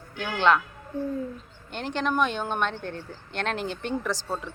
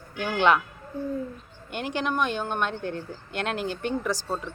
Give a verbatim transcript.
இவங்களா? எனக்கு என்னமோ இவங்க மாதிரி தெரியுது, ஏன்னா நீங்கள் பிங்க் ட்ரெஸ் போட்டிருக்கு.